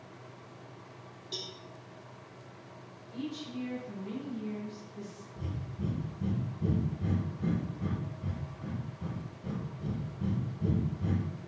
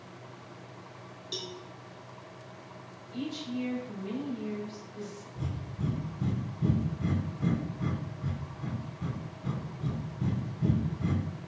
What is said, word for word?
Each year for many years, this